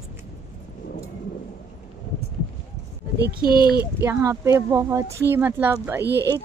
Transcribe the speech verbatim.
देखिए यहाँ पे बहुत ही मतलब ये एक